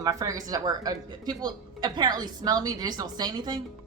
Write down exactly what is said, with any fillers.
My fragrances at work, uh, people apparently smell me, they just don't say anything.